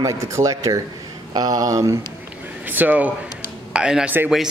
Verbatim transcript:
like the collector. Um, so, and I say waste